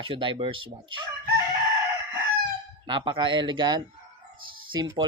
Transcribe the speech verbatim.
Casio Divers watch. Napaka-elegant, simple